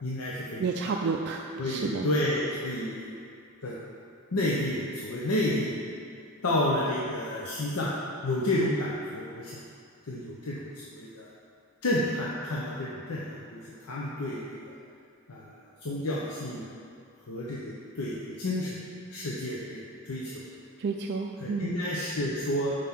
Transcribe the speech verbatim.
应该是可以也差不多，所是的。以对，所以在内地所谓内地到了这个西藏有这种感觉，我想这个有这种所谓的震撼，看到这种震撼，就是他们对这个呃宗教信仰和这个对精神世界的追求，追求，呃应嗯。该是说